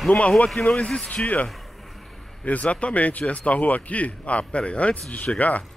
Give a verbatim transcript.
numa rua que não existia. Exatamente, esta rua aqui... Ah, pera aí, antes de chegar...